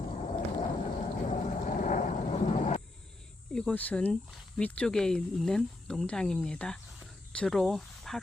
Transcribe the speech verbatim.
이곳은 위쪽에 있는 농장입니다. 주로